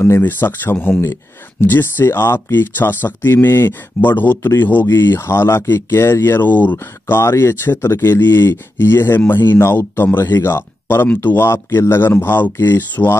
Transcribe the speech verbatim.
करने में सक्षम होंगे, जिससे आपकी इच्छा शक्ति में बढ़ोतरी होगी। हालांकि कैरियर और कार्य क्षेत्र के लिए यह महीना उत्तम रहेगा, परंतु आपके लगन भाव के स्वास्थ्य